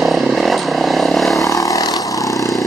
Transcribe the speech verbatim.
(no speech)